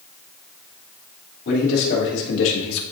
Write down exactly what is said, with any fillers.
When he discovered his condition, he